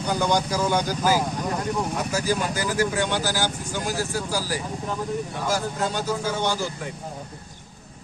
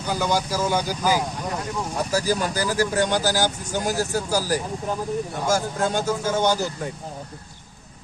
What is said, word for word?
लोकांना वाद करावं लागत नाही। आता जे म्हणताय ना ते प्रेमात आणि आपसी समंजस्य चाललंय, बस प्रेमातच खरं वाद होत नाही।